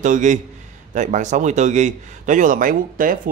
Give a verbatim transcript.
tư gi-ga. Đây, bằng sáu mươi tư gi-ga. Nói chung là máy quốc tế full